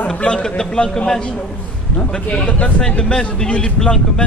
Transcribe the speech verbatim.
De blanke, de blanke mensen. Dat, dat, dat zijn de mensen die jullie blanke mensen.